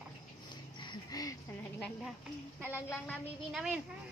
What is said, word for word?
Nalaglag na. Nalaglag na bibi namin.